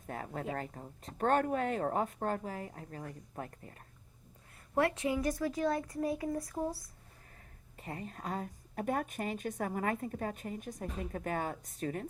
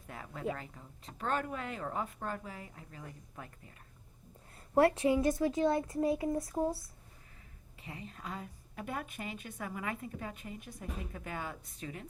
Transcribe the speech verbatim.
that whether yeah. I go to Broadway or off Broadway, I really like theater. What changes would you like to make in the schools? Okay, uh, about changes, um, when I think about changes, I think about students.